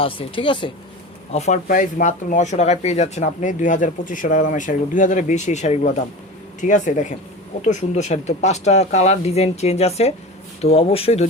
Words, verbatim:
আছে, ঠিক আছে। অফার প্রাইস মাত্র নয়শো টাকায় পেয়ে যাচ্ছেন আপনি দুই হাজার পঁচিশশো টাকা দামের শাড়িগুলো, দুই হাজারের বেশি এই শাড়িগুলোর দাম, ঠিক আছে। দেখেন কত সুন্দর শাড়ি, তো পাঁচটা কালার ডিজাইন চেঞ্জ আছে, তো অবশ্যই